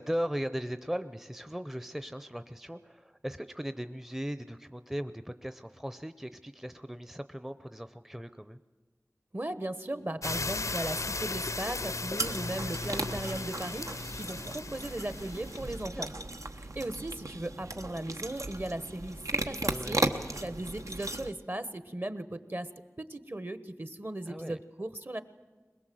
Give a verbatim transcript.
J'adore regarder les étoiles, mais c'est souvent que je sèche hein, sur leurs questions. Est-ce que tu connais des musées, des documentaires ou des podcasts en français qui expliquent l'astronomie simplement pour des enfants curieux comme eux? Ouais, bien sûr. Bah, par exemple, tu as la Cité de l'Espace à Toulouse ou même le Planétarium de Paris qui vont proposer des ateliers pour les enfants. Et aussi, si tu veux apprendre à la maison, il y a la série C'est pas sorcier, Ouais. qui a des épisodes sur l'espace et puis même le podcast Petit Curieux qui fait souvent des Ah épisodes ouais. courts sur la